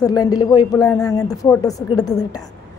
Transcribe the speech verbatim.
സ്വിറ്റ്സർലൻഡിൽ പോയപ്പോഴാണ് അങ്ങനത്തെ ഫോട്ടോസൊക്കെ എടുത്തത് കേട്ടോ.